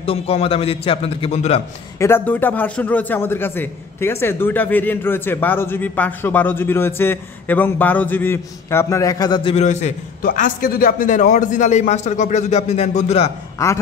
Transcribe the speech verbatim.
একদম কম দামে দিচ্ছি আপনাদেরকে বন্ধুরা। এটার দুইটা ভার্সন রয়েছে আমাদের কাছে, ঠিক আছে, দুইটা ভেরিয়েন্ট রয়েছে, বারো জিবি পাঁচশো বারো জিবি রয়েছে এবং বারো জিবি আপনার এক হাজার জিবি রয়েছে। তো আজকে যদি আপনি দেন অরিজিনাল এই মাস্টার কপিটা যদি আপনি দেন বন্ধুরা আট